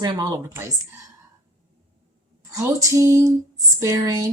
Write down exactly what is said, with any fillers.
I'm all over the place. Protein sparing